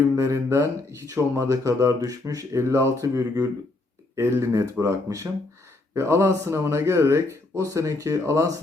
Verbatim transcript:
günlerinden hiç olmadığı kadar düşmüş. elli altı virgül elli net bırakmışım. Ve alan sınavına gelerek o seneki alan